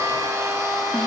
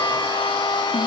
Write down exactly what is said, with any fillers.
(no speech)